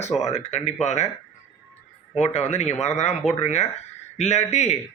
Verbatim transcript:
So அதுக்கு கண்டிப்பாக ஓட்டை வந்து நீங்கள் மறந்துடாமல் போட்டுருங்க. இல்லாட்டி